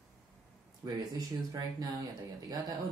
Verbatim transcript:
various issues right now, yada yada yada. Oh,